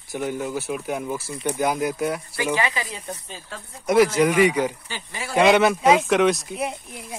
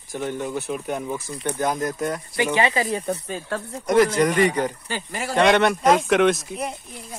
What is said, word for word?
चलो इन लोगों को छोड़ते हैं, अनबॉक्सिंग पे ध्यान देते हैं। चलो क्या करिए तब से तब से अबे जल्दी कर कैमरामैन, हेल्प करो इसकी।